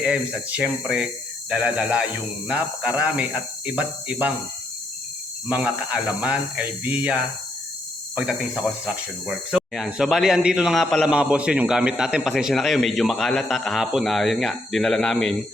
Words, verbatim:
Ems at syempre dala-dala yung napakarami at iba't ibang mga kaalaman, idea pagdating sa construction work. So, ayan. So, bali, andito na nga pala mga boss yun, yung gamit natin. Pasensya na kayo, medyo makalat ha, kahapon. Ah, yan nga, dinala namin.